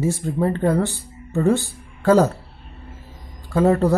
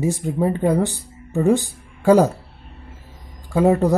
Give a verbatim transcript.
These pigment granules produce color, color to the